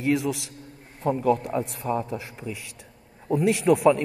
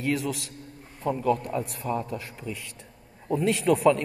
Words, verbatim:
Jesus von Gott als Vater spricht. Und nicht nur von